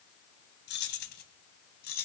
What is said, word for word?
(no speech)